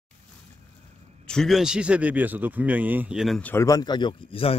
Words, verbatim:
주변 시세 대비해서도 분명히 얘는 절반 가격 이상